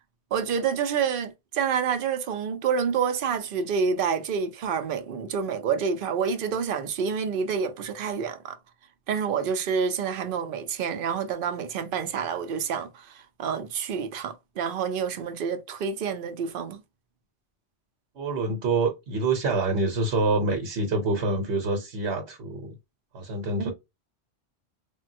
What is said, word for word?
我觉得就是加拿大，就是从多伦多下去这一带这一片儿美，就是美国这一片儿，我一直都想去，因为离得也不是太远嘛。但是我就是现在还没有美签，然后等到美签办下来，我就想，嗯、去一趟。然后你有什么直接推荐的地方吗？多伦多一路下来，你是说美西这部分，比如说西雅图、华盛顿这